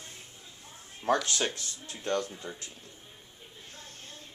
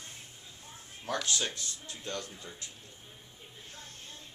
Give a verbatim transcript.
March sixth, two thousand thirteen.